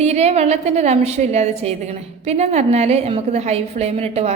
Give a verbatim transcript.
തീരെ വെള്ളത്തിൻ്റെ ഒരു അംശം ഇല്ലാതെ ചെയ്തിക്കണേ. പിന്നെ എന്ന് പറഞ്ഞാൽ നമുക്കിത് ഹൈ ഫ്ലെയിമിലിട്ട്